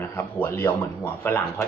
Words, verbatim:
นะครับหัวเรียวเหมือนหัวฝรั่งเพราะ